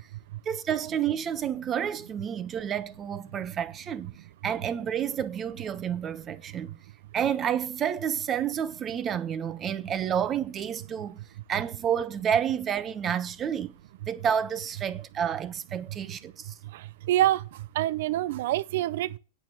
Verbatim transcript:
These destinations encouraged me to let go of perfection and embrace the beauty of imperfection. And I felt a sense of freedom, you know, in allowing days to unfold very, very naturally without the strict uh, expectations. Yeah, and you know, my favorite